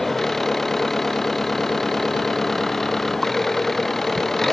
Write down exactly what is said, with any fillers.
(no speech)